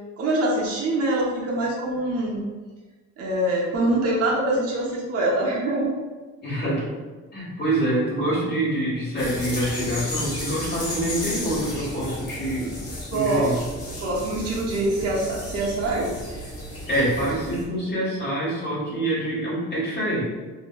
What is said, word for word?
Como eu já assisti, né, ela fica mais com eh, quando não tenho nada pra assistir, eu assisto ela. Pois é, tu gosta de, de, de série de investigação? Se gostar também tem outra que eu posso te sugerir. Gosto, gosto. No estilo de C S C S I? É, parecido com C S I, só que é, de, é, um- é diferente.